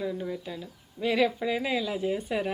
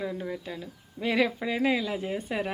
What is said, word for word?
రెండు పెట్టాను. మీరు ఎప్పుడైనా ఇలా చేశారా?